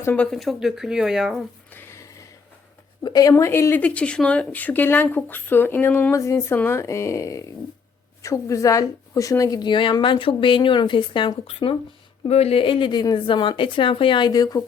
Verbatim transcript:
Bakın çok dökülüyor ya. Ama elledikçe şuna, şu gelen kokusu inanılmaz insanı e, çok güzel, hoşuna gidiyor. Yani ben çok beğeniyorum fesleğen kokusunu. Böyle ellediğiniz zaman etrafa yaydığı koku